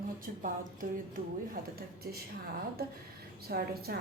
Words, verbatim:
হচ্ছে বাহাত্তরে দুই, হাতে থাকছে সাত, ছয়টা হচ্ছে